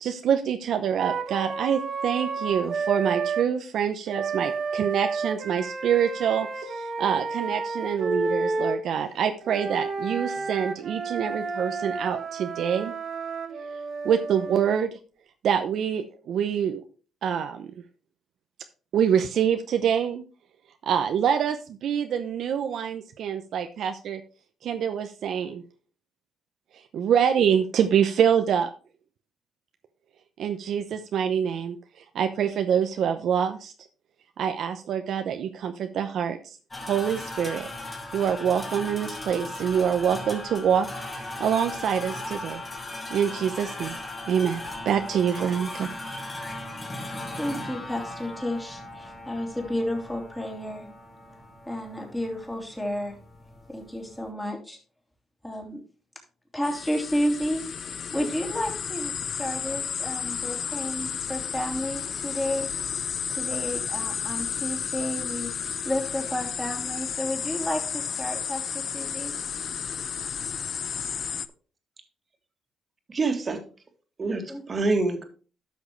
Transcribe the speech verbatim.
just lift each other up. God, I thank you for my true friendships, my connections, my spiritual uh, connection and leaders, Lord God. I pray that you send each and every person out today with the word that we we um, we receive today. Uh, let us be the new wineskins, like Pastor Kenda was saying, ready to be filled up. In Jesus' mighty name, I pray for those who have lost. I ask, Lord God, that you comfort their hearts. Holy Spirit, you are welcome in this place, and you are welcome to walk alongside us today. In Jesus' name, amen. Back to you, Veronica. Thank you, Pastor Tish. That was a beautiful prayer and a beautiful share. Thank you so much. Um, Pastor Susie, would you like to start us um, with praying for families today? Today, uh, on Tuesday, we lift up our families. So would you like to start, Pastor Susie? Yes, that, that's fine.